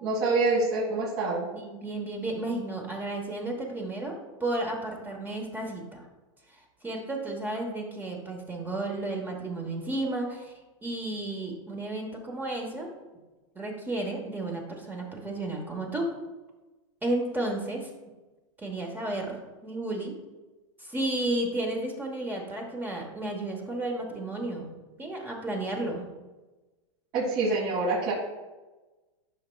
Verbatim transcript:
No sabía de usted, ¿cómo ha estado? Bi- Bien, bien, bien. Bueno, agradeciéndote primero por apartarme de esta cita, ¿cierto? Tú sabes de que pues tengo lo del matrimonio encima y un evento como eso requiere de una persona profesional como tú. Entonces, quería saber, mi Juli, si tienes disponibilidad para que me, a- me ayudes con lo del matrimonio, ¿sí? A planearlo. Eh, Sí, señora, claro.